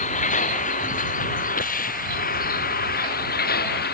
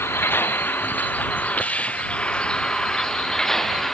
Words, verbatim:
(no speech)